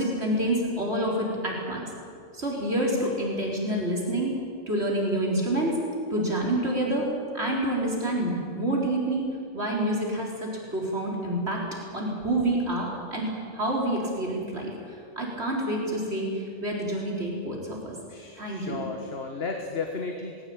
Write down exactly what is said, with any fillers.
It contains all of it at once. So here's to intentional listening, to learning new instruments, to jamming together, and to understand more deeply why music has such profound impact on who we are and how we experience life. I can't wait to see where the journey takes both of us. Thank you. Sure, sure. Let's definitely